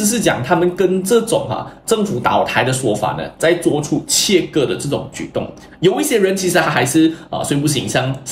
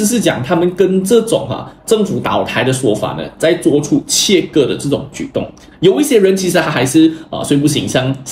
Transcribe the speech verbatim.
是讲他们跟这种啊政府倒台的说法呢，在做出切割的这种举动。有一些人其实他还是啊虽不形象